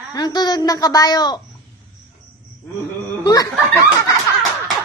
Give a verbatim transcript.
Anong tunog ng kabayo?